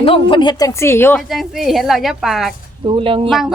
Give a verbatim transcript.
น้องเพิ่นเฮ็ดจังซี่อยู่เฮ็ดจังซี่เห็นเราอย่าปากดูแล้วเงียบ